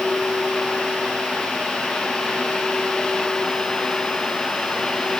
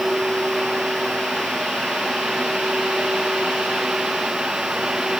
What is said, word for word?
(no speech)